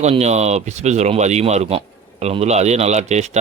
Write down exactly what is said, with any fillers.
கொஞ்சம் பிசு பிசு ரொம்ப அதிகமாக இருக்கும். அல்ஹம்துலில்லாஹ் அதே நல்லா டேஸ்ட்டாக